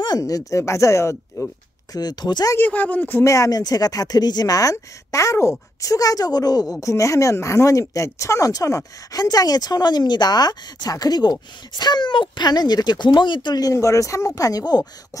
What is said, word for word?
맞아요. 그 도자기 화분 구매하면 제가 다 드리지만 따로 추가적으로 구매하면 만 원이 천 원, 천 원. 한 장에 천 원입니다. 자, 그리고 삽목판은 이렇게 구멍이 뚫리는 거를 삽목판이고